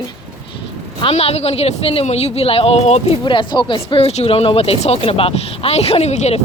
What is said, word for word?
I'm not even gonna get offended when you be like, oh, all people that's talking spiritual don't know what they talking about. I ain't gonna even get offended.